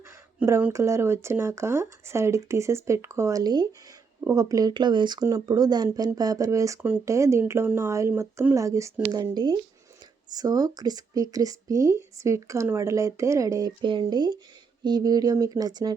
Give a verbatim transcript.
Brown colour వచ్చినాక సైడ్కి తీసేసి పెట్టుకోవాలి. ఒక ప్లేట్లో వేసుకున్నప్పుడు దానిపైన పేపర్ వేసుకుంటే దీంట్లో ఉన్న ఆయిల్ మొత్తం లాగేస్తుందండి. So crispy crispy sweet corn వడలు అయితే రెడీ అయిపోయండి. ఈ వీడియో మీకు నచ్చినట్టు